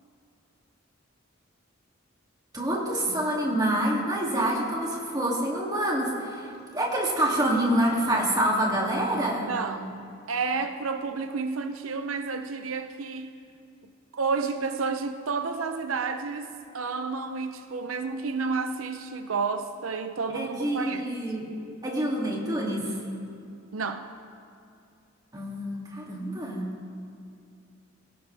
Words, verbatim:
Todos são animais, mas agem como se fossem humanos. E aqueles cachorrinhos lá que faz salva a galera? Não, é para o público infantil, mas eu diria que hoje pessoas de todas as idades amam e, tipo, mesmo quem não assiste, gosta e todo É mundo conhece. de. É de Looney Tunes? Não. Ah, caramba.